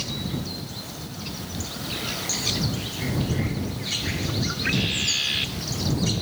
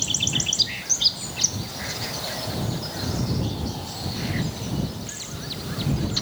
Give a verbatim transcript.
(no speech)